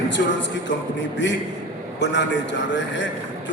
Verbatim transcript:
Insurance की company भी बनाने जा रहे हैं।